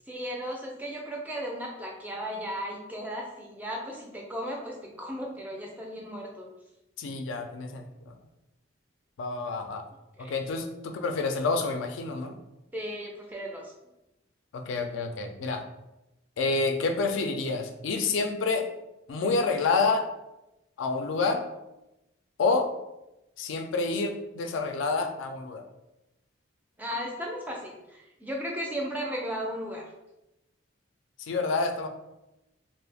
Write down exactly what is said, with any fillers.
Cielos, es que yo creo que de una plaqueada ya ahí quedas y ya, pues si te come, pues te come, pero ya estás bien muerto. Sí, ya, tiene sentido. Va, va, va, va. Ok, Ok. entonces, ¿tú qué prefieres? El oso, me imagino, ¿no? Sí, yo prefiero el oso. Ok, ok, ok. Mira, eh, ¿qué preferirías? ¿Ir siempre muy arreglada a un lugar o siempre ir desarreglada a un lugar? Ah, está más fácil. Yo creo que siempre he arreglado un lugar. Sí, ¿verdad? Esto.